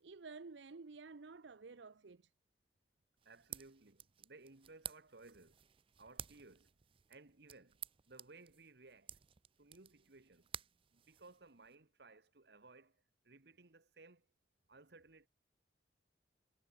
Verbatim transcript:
even when we are not aware of it. Absolutely. They influence our choices, our fears, and even the way we react to new situations because the mind tries to avoid repeating the same uncertainty.